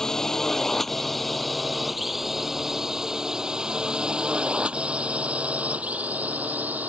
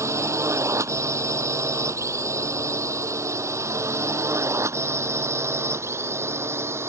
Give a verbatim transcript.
(no speech)